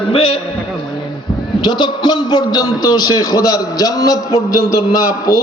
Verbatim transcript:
যতক্ষণ পর্যন্ত সে খোদার জান্নাত পর্যন্ত না